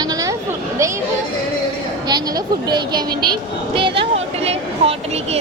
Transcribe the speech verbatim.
ഞങ്ങൾ ഫുഡ് ഞങ്ങൾ ഫുഡ് കഴിക്കാൻ വേണ്ടി ഇതേതാ ഹോട്ടല് ഹോട്ടലിലേക്ക്